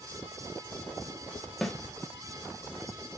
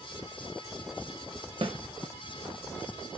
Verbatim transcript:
(no speech)